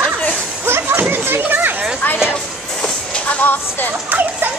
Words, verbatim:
Who the fuck did thirty-nine? I do. I'm Austin.